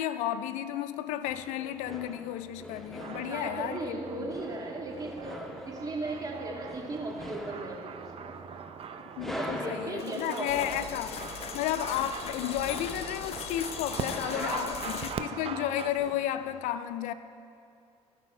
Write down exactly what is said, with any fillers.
ये हॉबी थी, तुम उसको प्रोफेशनली टर्न करने की कोशिश कर रही हो, बढ़िया हाँ है कर यार रही ये। हूँ, हो नहीं रहा है, लेकिन इसलिए मैंने क्या किया ना, एक ही हॉबी ओपन कर दी उसका। हम्म, तो सही है, एक ऐसा मतलब है हॉबी। ऐसा, मतलब आप इंजॉय भी कर रहे हो उस चीज़ को, प्लस अगर आप जिस चीज़ को इंजॉय कर रहे हो वही आपका काम बन जाए।